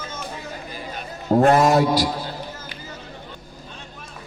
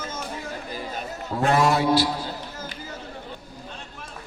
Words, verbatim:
Right.